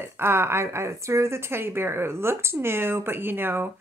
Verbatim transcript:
Uh, I, I threw the teddy bear. It looked new, but you know,